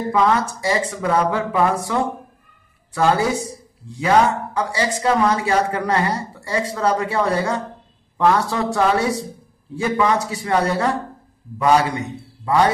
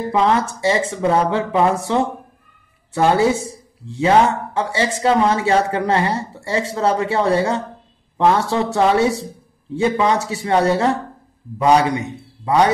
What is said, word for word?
पांच एक्स बराबर पांच सौ चालीस, या अब x का मान ज्ञात करना है तो x बराबर क्या हो जाएगा पांच सौ चालीस, ये पांच किस में आ जाएगा भाग में, भाग